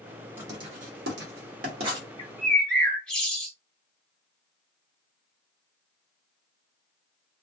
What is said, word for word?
(no speech)